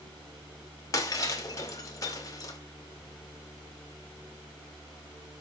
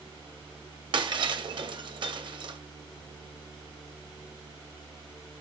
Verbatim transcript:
(no speech)